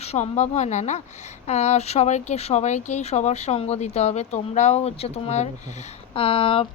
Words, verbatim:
সম্ভব হয় না না, সবাইকে সবাইকেই সবার সঙ্গ দিতে হবে। তোমরাও হচ্ছে তোমার